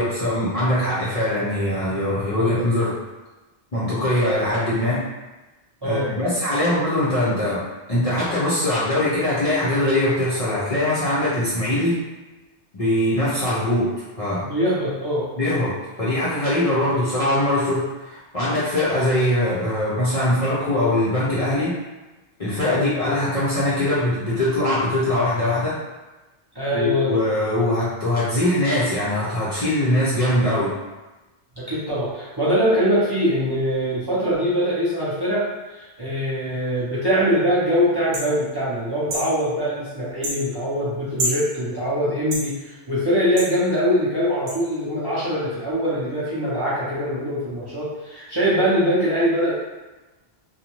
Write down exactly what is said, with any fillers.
بص عندك حق فعلا، هي هي هي وجهة نظر منطقية إلى حد ما. آه، اه. بس حاليا برضو انت انت انت حتى بص على الدوري كده هتلاقي حاجات غريبة بتحصل. هتلاقي مثلا عندك الإسماعيلي بينافس على الهبوط بيهبط اه. فبيهبط، فدي حاجة غريبة برضو بصراحة أول مرة أشوفها. وعندك فرقة زي آه، مثلا فاركو أو البنك الأهلي، الفرقة دي بقالها كام سنة كده بت- بتطلع بتطلع واحدة واحدة، ايوه. و- وهت وهتزيد ناس، يعني هت- هتشيل ناس جامد قوي. اكيد طبعا، ما ده اللي انا بكلمك فيه، ان الفتره دي بدا يظهر فرق آه، بتعمل بقى الجو بتاع الدوري بتاعنا، اللي هو بتعوض بقى الاسماعيلي وبتعوض بتروجيت وبتعوض انبي، والفرق اللي هي الجامده قوي اللي كانوا على طول، اللي هم العشره اللي في الاول اللي بيبقى فيه مدعكه كده ما بينهم في الماتشات. شايف بقى ان البنك الاهلي بدا